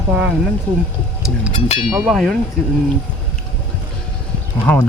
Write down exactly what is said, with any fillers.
ปลามันซุ่มเพราะว่าให้มันเฮา